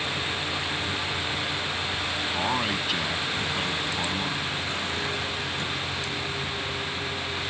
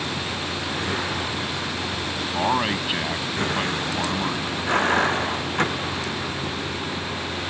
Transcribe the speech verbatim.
All right, Jack, by the farmer.